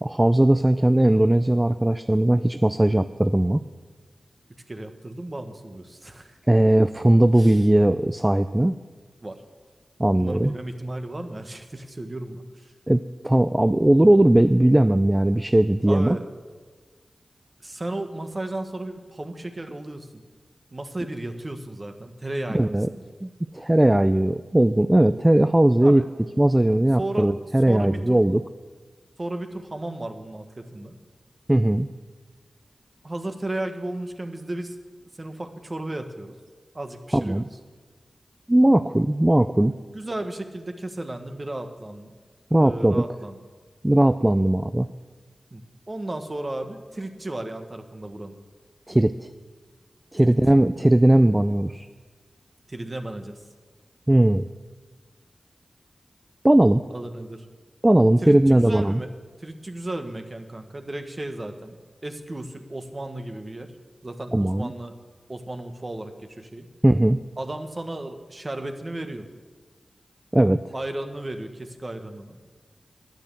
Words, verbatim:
Havzada sen kendi Endonezyalı arkadaşlarımızdan hiç masaj yaptırdın mı? Üç kere yaptırdım, bağımlısı oluyorsun. Ee, Funda bu bilgiye sahip mi? Var. Bunları Anladım. bilmem ihtimali var mı? Her şeyi direkt söylüyorum ben. E, tamam abi, olur olur, be- bilemem yani, bir şey de diyemem. Abi sen o masajdan sonra bir pamuk şeker oluyorsun. Masaya bir yatıyorsun zaten. Tereyağı Evet. gibisin. Tereyağı oldum. Evet, tere, havzaya Abi gittik. Masajımızı yaptırdık. sonra Tereyağı sonra bir gibi tur olduk. sonra bir tur hamam var bunun alt katında. Hı hı. Hazır tereyağı gibi olmuşken biz de biz seni ufak bir çorbaya atıyoruz. Azıcık Tamam. pişiriyoruz. Makul, makul. Güzel bir şekilde keselendin, bir rahatlandın. Ee, Rahatladık. rahatlandın. Rahatlandım abi. Hı. Ondan sonra abi tritçi var yan tarafında buranın. Tirit. Tiridine mi, tiridine mi banıyoruz? Tridine banacağız. Hmm. Banalım. Adı nedir? Banalım. Tritçi Tiridine de güzel bir banalım. me Tritçi güzel bir mekan kanka. Direkt şey zaten. Eski usul Osmanlı gibi bir yer. Zaten Tamam. Osmanlı Osmanlı mutfağı olarak geçiyor şeyi. Hı hı. Adam sana şerbetini veriyor. Evet. Ayranını veriyor, kesik ayranını.